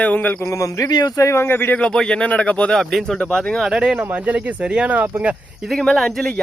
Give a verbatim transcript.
உங்கள் குங்குமம் ரிவ்யூ. சரி வாங்க வீடியோக்குள்ள போய் என்ன நடக்க போகுது அப்படின்னு சொல்லிட்டு பாத்தீங்கன்னா, அடடே நம்ம அஞ்சலிக்கு சரியான ஆப்புங்க. இதுக்கு மேல அஞ்சலி